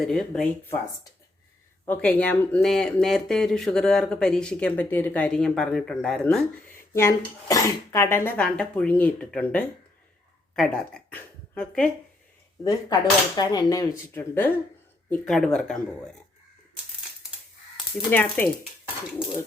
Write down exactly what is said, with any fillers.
ഒരു breakfast. Okay, ഞാൻ നേ നേരത്തെ ഒരു ഷുഗറുകാർക്ക് പരീക്ഷിക്കാൻ പറ്റിയ ഒരു കാര്യം ഞാൻ പറഞ്ഞിട്ടുണ്ടായിരുന്നു. ഞാൻ കടല താണ്ട പുഴുങ്ങിയിട്ടിട്ടുണ്ട്. കടല ഓക്കെ, ഇത് കടുക് വറുക്കാൻ എണ്ണ ഒഴിച്ചിട്ടുണ്ട്. ഈ കടുക് വറുക്കാൻ പോവുക. ഇതിനകത്തെ